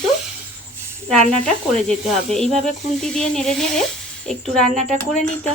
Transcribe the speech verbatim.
রান্নাটা করে যেতে হবে। এইভাবে খুন্তি দিয়ে নেড়ে নেড়ে একটু রান্নাটা করে নিতে হবে।